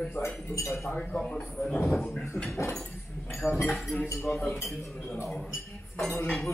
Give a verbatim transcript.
Zeiten so zwei Tage kommen und dann kann ich jetzt wenigstens Sonntag sitzen in den Augen.